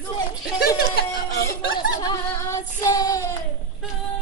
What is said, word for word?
Take care of the